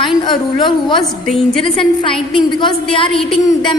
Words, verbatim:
find a ruler who was dangerous and frightening because they are eating them